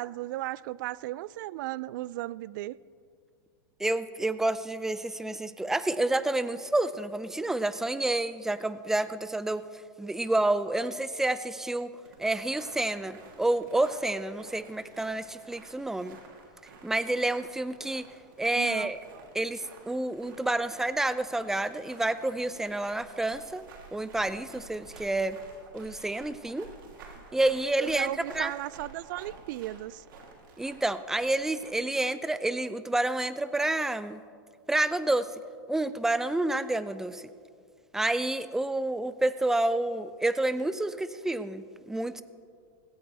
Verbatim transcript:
eu acho que eu passei uma semana usando o bidê. Eu, eu gosto de ver esses filmes assim. Assim, eu já tomei muito susto, não vou mentir, não. Já sonhei, já, já aconteceu deu, igual. Eu não sei se você assistiu é, Rio Sena, ou O Sena, não sei como é que tá na Netflix o nome. Mas ele é um filme que é, eles, o, o tubarão sai da água salgada e vai pro Rio Sena lá na França, ou em Paris, não sei onde que é o Rio Sena, enfim. E aí ele eu entra pra falar só das Olimpíadas. Então, aí ele, ele entra, ele, o tubarão entra pra, pra água doce. Um, tubarão não nada em água doce. Aí o, o pessoal... Eu tomei muito susto com esse filme. Muito